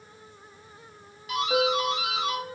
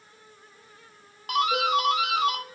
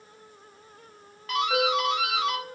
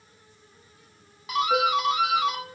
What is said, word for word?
(no speech)